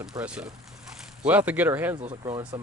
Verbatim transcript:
impressive. We'll have to get our hands growing some.